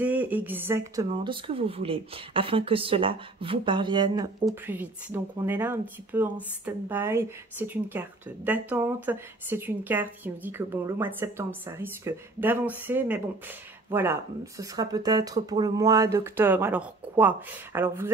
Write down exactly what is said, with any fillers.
exactement de ce que vous voulez afin que cela vous parvienne au plus vite. Donc on est là un petit peu en stand-by, c'est une carte d'attente, c'est une carte qui nous dit que bon, le mois de septembre ça risque d'avancer, mais bon voilà, ce sera peut-être pour le mois d'octobre. Alors quoi? Alors vous